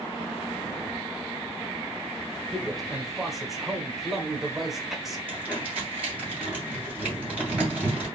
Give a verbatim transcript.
Hewitt and Fawcett's home plumbing device expert.